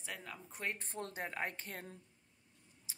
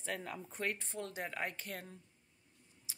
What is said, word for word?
And I'm grateful that I can